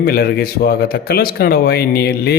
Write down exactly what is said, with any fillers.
ನಿಮ್ಮೆಲ್ಲರಿಗೆ ಸ್ವಾಗತ. ಕಲರ್ಸ್ ಕನ್ನಡ ವಾಹಿನಿಯಲ್ಲಿ